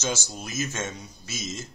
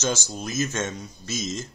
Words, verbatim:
just leave him be.